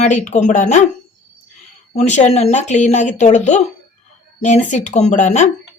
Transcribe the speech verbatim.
ಮಾಡಿ ಇಟ್ಕೊಂಬಿಡೋಣ. ಹುಣಸೆ ಹಣ್ಣನ್ನು ಕ್ಲೀನಾಗಿ ತೊಳೆದು ನೆನೆಸಿಟ್ಕೊಂಬಿಡೋಣ.